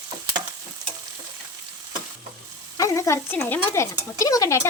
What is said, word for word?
അതൊന്ന് കുറച്ച് നേരം മൂത്ത് വരണം. ഒത്തിരി മൂക്കണ്ട കേട്ടോ.